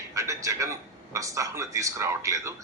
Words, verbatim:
అంటే జగన్ ప్రస్తావన తీసుకురావట్లేదు.